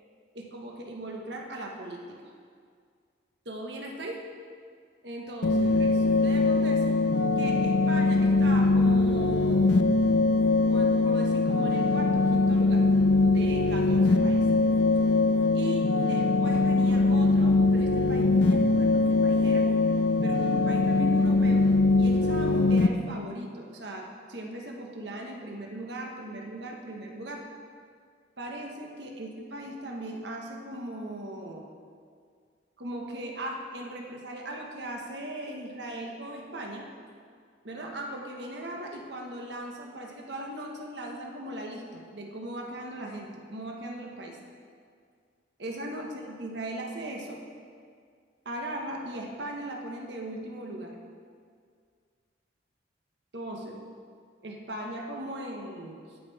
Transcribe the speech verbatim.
es como que involucrar a la política. ¿Todo bien hasta ahí? Entonces, resulta que España está como, como decir, como en el cuarto o quinto lugar de catorce países. Y después venía otro, pero este país no me acuerdo qué país era, pero es un país también europeo, y este era el favorito, o sea, siempre se postulaba en el primer lugar, primer lugar, primer lugar. Parece que este país también hace como como que ah, en represalia a lo que hace Israel con España, ¿verdad? Ah, porque viene guerra y cuando lanzan, parece que todas las noches lanzan como la lista de cómo va quedando la gente, cómo va quedando los países. Esa noche Israel hace eso, agarra y a España la ponen de último lugar. Entonces, España como en